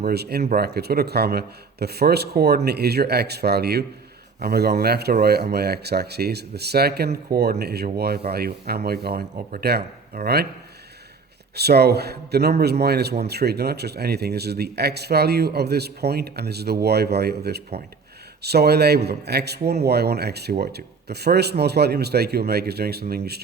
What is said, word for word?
numbers in brackets with a comma. The first coordinate is your x value. Am I going left or right on my x-axis? The second coordinate is your y value. Am I going up or down? All right. So the numbers minus one, three, they're not just anything. This is the x value of this point, and this is the y value of this point. So I label them x one, y one, x two, y two. The first most likely mistake you'll make is doing something